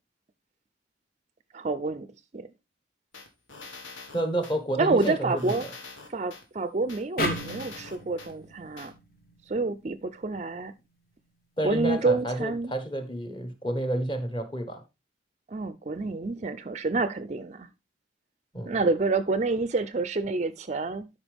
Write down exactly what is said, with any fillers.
好问题耶。那那和国内，但我在法国，法法国没有没有吃过中餐啊，所以我比不出来。但是应该还是还是得比国内的一线城市要贵吧？嗯，国内一线城市那肯定的，嗯、那得跟着国内一线城市那个钱